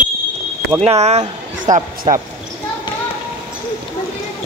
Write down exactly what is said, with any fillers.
Wag na ha. Stop, stop.